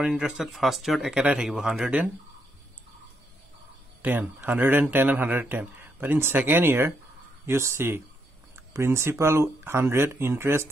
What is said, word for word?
ইন্টাৰেষ্টত first ইয়াৰত একেটাই থাকিব one hundred ten one hundred ten and one hundred ten but in second year you see principal one hundred interest